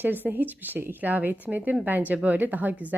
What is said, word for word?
İçerisine hiçbir şey ilave etmedim. Bence böyle daha güzel.